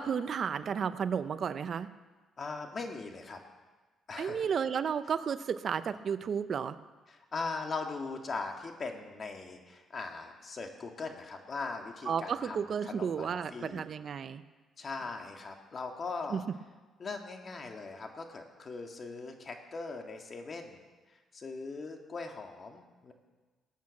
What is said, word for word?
พื้นฐานการทำขนมมาก่อนไหมคะ? อา ไม่มีเลยครับ ไม่มีเลย แล้วเราก็คือศึกษาจากยูทูบเหรอ? อา เราดูจากที่เป็นใน อ่า เซิร์ชกูเกิลน่ะครับว่า วิธีอ๋อ กาก็คือ รทGoogle ำขนดูว่า มบะนอฟฟี มันทำยังไง? ใช่ครับ เราก็เริ่มง่าย ๆ เลยครับ ก็เกิด คือซื้อแครกเกอร์ในเซเว่น ซื้อกล้วยหอม น